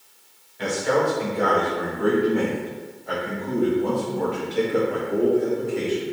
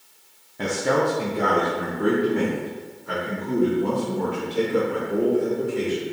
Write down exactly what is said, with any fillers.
As scouts and guides are in great demand, I've concluded once more to take up my old avocation